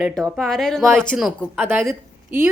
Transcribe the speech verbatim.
കേട്ടോ. അപ്പോൾ ആരായാലും വായിച്ചു നോക്കും. അതായത് ഈ